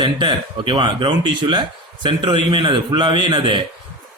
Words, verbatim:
Centre ஓகேவா. Ground டிஷ்யூல centre வரைக்குமே என்னது ஃபுல்லாவே என்னது